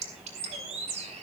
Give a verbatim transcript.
(no speech)